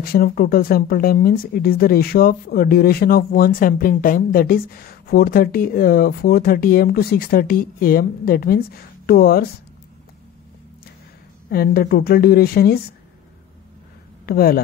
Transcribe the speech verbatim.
fraction of total sample time means it is the ratio of uh, duration of one sampling time, that is four thirty a m to six thirty a m that means two hours, and the total duration is twelve hours.